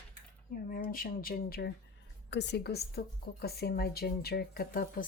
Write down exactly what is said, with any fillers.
Yung meron siyang ginger. Kasi gusto ko kasi may ginger. Katapos